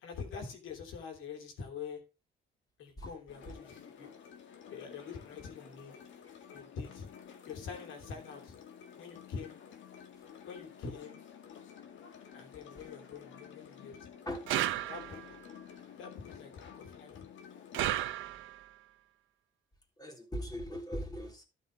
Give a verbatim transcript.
And I think that C D S also has a register where when you come, you are going to you, you are going to be writing your name, your date, your sign in and sign out. When you came, when you came, and then when you are going, when you left. That book, that book is like the book of life. Why is the book so important? Because